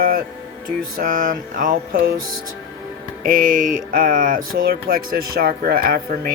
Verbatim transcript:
uh, do some. I'll post a uh, solar plexus chakra affirmation